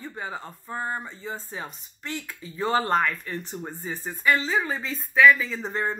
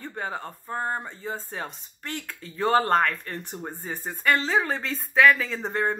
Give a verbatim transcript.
You better affirm yourself. Speak your life into existence and literally be standing in the very